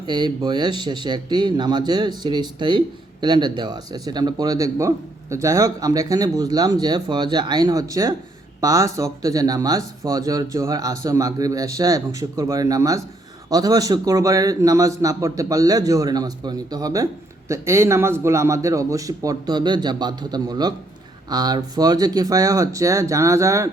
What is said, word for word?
এই বইয়ের শেষে একটি নামাজের চিরস্থায়ী ক্যালেন্ডার দেওয়া আছে, সেটা আমরা পরে দেখব। তো যাই হোক, আমরা এখানে বুঝলাম যে ফরজে আইন হচ্ছে পাঁচ ওয়াক্ত যে নামাজ, ফজর, জোহর, আসর, মাগরিব, এশা এবং শুক্রবারের নামাজ, অথবা শুক্রবারের নামাজ না পড়তে পারলে জোহরের নামাজ পড়ে নিতে হবে। তো এই নামাজগুলো আমাদের অবশ্যই পড়তে হবে, যা বাধ্যতামূলক। আর ফরজে কিফায়া হচ্ছে জানাজার